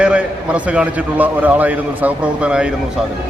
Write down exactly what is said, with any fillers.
ഏറെ മനസ്സ് കാണിച്ചിട്ടുള്ള ഒരാളായിരുന്നു, സഹപ്രവർത്തകനായിരുന്നു സാജൻ.